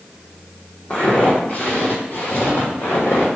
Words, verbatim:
(no speech)